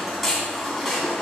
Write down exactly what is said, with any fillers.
(no speech)